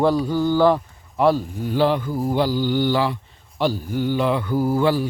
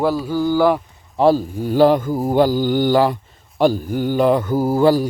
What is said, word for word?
আল্লাহ আল্লাহু আল্লাহ আল্লাহু আল্লাহ।